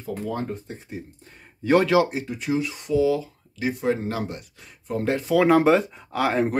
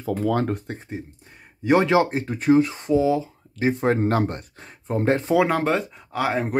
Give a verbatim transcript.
from one to sixteen. Your job is to choose four different numbers. From that four numbers, I am going